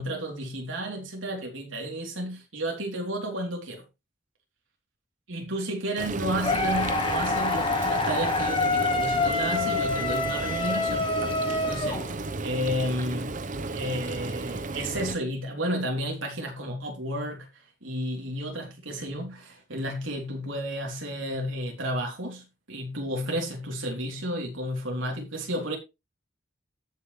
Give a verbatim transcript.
contratos digitales, etcétera, te, te dicen, yo a ti te voto cuando quiero. Y tú si quieres lo haces, lo haces las tareas que yo te pido, porque si tú las haces, yo te doy una remuneración. Entonces, eh, eh, es eso. Y bueno, también hay páginas como Upwork y, y otras que qué sé yo, en las que tú puedes hacer eh, trabajos y tú ofreces tu servicio y como informático, qué sé yo, por ejemplo,